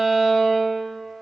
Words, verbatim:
(no speech)